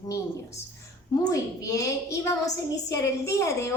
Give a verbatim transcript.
niños. Muy bien, y vamos a iniciar el día de hoy